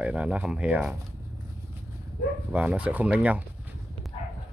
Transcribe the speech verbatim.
Vậy là nó hầm hè và nó sẽ không đánh nhau.